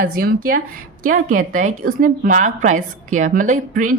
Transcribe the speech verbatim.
assume किया, क्या कहता है कि उसने मार्क प्राइस किया, मतलब प्रिंट